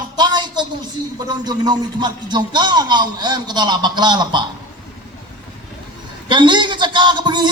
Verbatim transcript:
tay ko kung si padon jong nomi tumat jong ka ngaung em kadala baklala pa kani ka ka